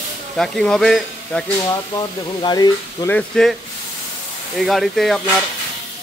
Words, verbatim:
Packing হবে। Packing হওয়ার পর দেখুন গাড়ি চলে এসছে। এই গাড়িতে আপনার